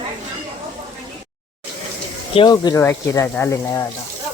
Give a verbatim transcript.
કેવું કર્યું આખી રાત હાલીને આવ્યા હતા?